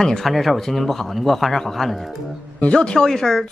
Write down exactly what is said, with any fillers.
看你穿这身我心情不好，你给我换身好看的去，你就挑一身